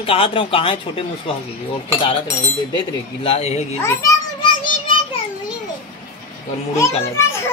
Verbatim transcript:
कहा था कहाँ है छोटे मुझको हगी और खदारत रहे देते रहे गिला ये गिर और मुड़ी का